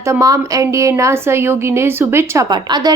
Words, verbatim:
તમામ એનડીએના સહયોગીને શુભેચ્છા પાઠવી.